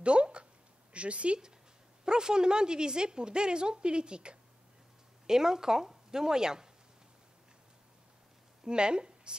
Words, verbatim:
Donc, je cite, « profondément divisé pour des raisons politiques et manquant de moyens », même si